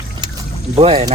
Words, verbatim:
Bueno.